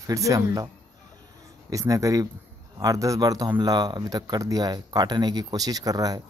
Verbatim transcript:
फिर से हमला। इसने करीब आठ दस बार तो हमला अभी तक कर दिया है, काटने की कोशिश कर रहा है।